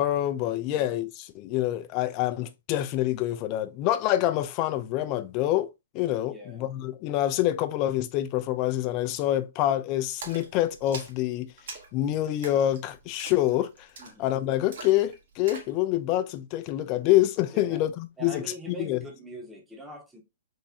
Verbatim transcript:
But yeah, it's, you know, I, I'm definitely going for that. Not like I'm a fan of Rema though, you know, yeah. but you know, I've seen a couple of his stage performances, and I saw a part, a snippet of the New York show, and I'm like, okay, okay, it won't be bad to take a look at this. Yeah. you know, this I mean, he makes good music. You don't have to